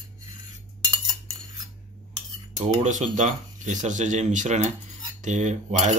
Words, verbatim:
थोडं सुद्धा केसरचं जे मिश्रण आहे ते वाया